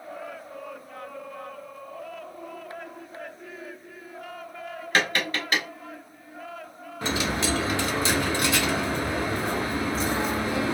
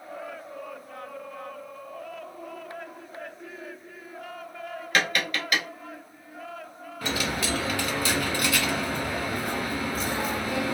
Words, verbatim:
(no speech)